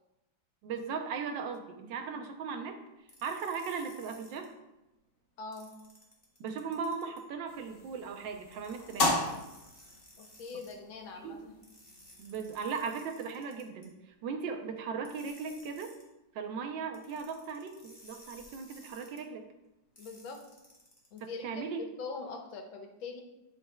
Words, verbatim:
بالظبط، ايوه ده قصدي. انت عارفه انا بشوفهم على النت، عارفه العجله اللي بتبقى في الجيم، اه بشوفهم بقى هم حاطينها في البول او حاجه في حمام السباحه. اوكي، ده جنان عامة. بس لا على فكره بتبقى حلوه جدا، وانت بتحركي رجلك كده فالميه فيها ضغط عليكي، ضغط عليكي وانت بتحركي رجلك، بالظبط، انتي رجلك فبتعملي بتقوم اكتر، فبالتالي